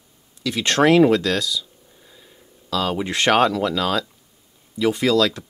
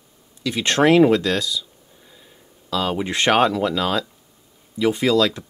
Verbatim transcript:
if you train with this, uh, with your shot and whatnot, you'll feel like the